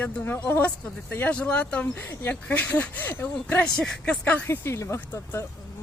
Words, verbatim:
Я думаю, о господи, та я жила там як у кращих казках і фільмах, тобто